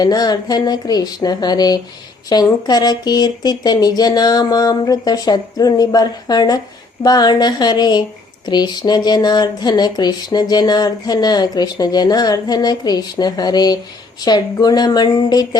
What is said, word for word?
जनार्दन कृष्ण हरे शंकर कीर्तित निज नामामृत शत्रु निबर्हण बाण हरे कृष्ण जनार्दन कृष्ण जनार्दन कृष्ण जनार्दन कृष्ण हरे षड्गुण मंडित